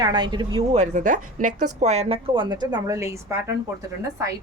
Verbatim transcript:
ആണ് അതിൻ്റെ ഒരു വ്യൂ വരുന്നത്. നെക്ക് സ്ക്വയർ നെക്ക് വന്നിട്ട് നമ്മൾ ലേസ് പാറ്റേൺ കൊടുത്തിട്ടുണ്ട്. സൈഡ്